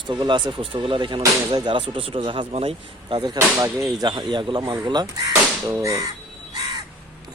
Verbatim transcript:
ফুস্তগুলো আছে ফুস্তগুলার এখানে নিয়ে যায়, যারা ছোটো ছোটো জাহাজ বানায় তাদের কাছে লাগে এই জাহাজ ইয়াগুলা মালগুলা। তো